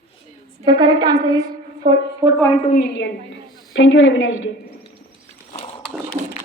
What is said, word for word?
The correct answer is four point two million. Thank you. Have a nice day.